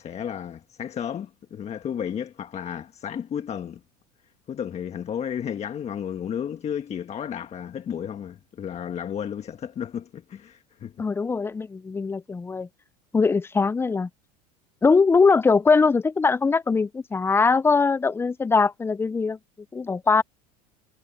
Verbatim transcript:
sẽ là sáng sớm thú vị nhất, hoặc là sáng cuối tuần. Cuối tuần thì thành phố đây thì vắng, mọi người ngủ nướng, chứ chiều tối đạp là hít bụi không à, là là quên luôn sở thích đó. Ờ đúng rồi đấy, mình mình là kiểu người không dậy được sáng nên là đúng đúng là kiểu quên luôn sở thích, các bạn không nhắc là mình cũng chả có động lên xe đạp hay là cái gì đâu, mình cũng bỏ qua.